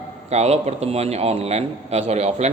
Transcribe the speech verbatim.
kalau pertemuannya online, uh, sorry offline